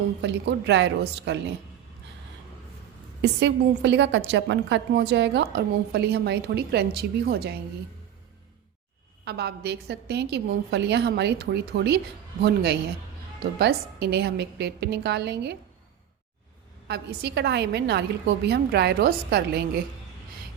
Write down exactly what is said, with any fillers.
मूंगफली को dry roast कर लें। इससे मूंगफली का कच्चापन ख़त्म हो जाएगा और मूंगफली हमारी थोड़ी क्रंची भी हो जाएंगी। अब आप देख सकते हैं कि मूंगफलियां हमारी थोड़ी थोड़ी भुन गई हैं, तो बस इन्हें हम एक प्लेट पे निकाल लेंगे। अब इसी कढ़ाई में नारियल को भी हम ड्राई रोस्ट कर लेंगे।